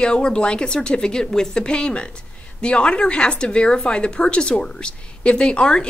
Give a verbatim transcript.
or blanket certificate with the payment. The auditor has to verify the purchase orders. If they aren't